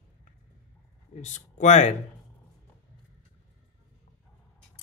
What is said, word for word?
square